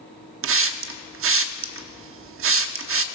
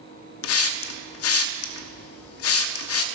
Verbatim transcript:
(no speech)